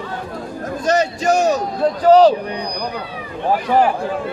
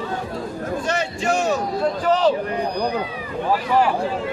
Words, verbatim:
Joe! Joe!